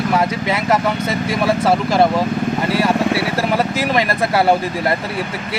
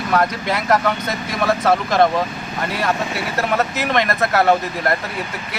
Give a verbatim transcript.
माझे bank accounts आहेत ते मला चालू करावं आणि आता त्यांनी तर मला तीन महिन्याचा कालावधी दिला आहे तर